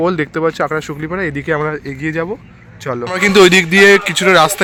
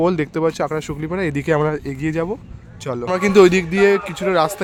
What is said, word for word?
Pole দেখতে পাচ্ছ আখড়া শুকলিপাড়া, এদিকে আমরা এগিয়ে যাব। চলো, আমরা কিন্তু ওই দিক দিয়ে কিছুটা রাস্তা